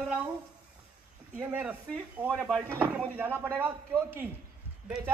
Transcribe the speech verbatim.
रहा हूँ, ये मैं रस्सी और बाल्टी लेके मुझे जाना पड़ेगा, क्योंकि बेचारा